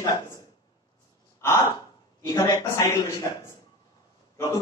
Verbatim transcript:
থাকতেছে আর এখানে একটা সাইকেল বেশি থাকতেছে।